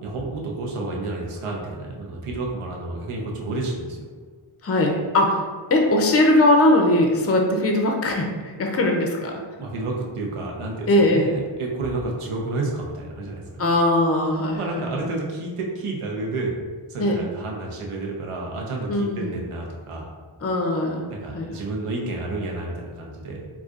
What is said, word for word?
いや、ほもっとこうした方がいいんじゃないですかみたいな、あの、フィードバックもらうのは逆にこっちも嬉しいんですよ。はい。あ、え、教える側なのに、そうやってフィードバックが来るんですか？ま、フィードバックっていうか、なんていうんええすかね、ええ。え、これなんか違くないですかみたいな感じじゃないですか。ああ、はいま、なんかあるはいはい。程度聞いて聞いた上で、そうやってなんかええ。判断してくれてるから、あ、ちゃんと聞いてんうん。ねんなとか、ああ、なんかはい。自分の意見あるんやなみたいな感じで